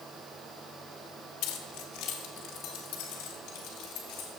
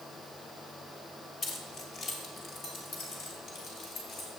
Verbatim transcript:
(no speech)